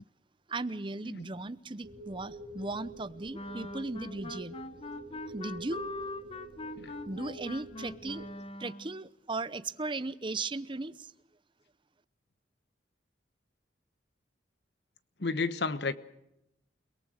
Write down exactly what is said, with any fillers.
I'm really drawn to the wa- warmth of the people in the region. Did you do any trekking, trekking or explore any ancient ruins? We did some trek